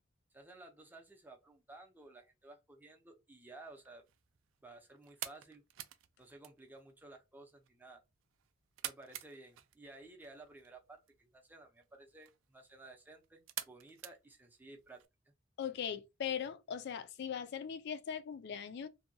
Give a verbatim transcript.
Se hacen las dos salsas y se va preguntando, la gente va escogiendo y ya, o sea, va a ser muy fácil, no se complican mucho las cosas ni nada. Me parece bien. Y ahí iría la primera parte, que es la cena. A mí me parece una cena decente, bonita y sencilla y práctica. Ok, pero, o sea, si va a ser mi fiesta de cumpleaños,